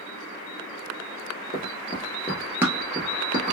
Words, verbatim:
(no speech)